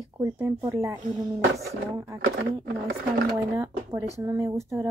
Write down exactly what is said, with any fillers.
Disculpen por la iluminación aquí, no es tan buena, por eso no me gusta grabar.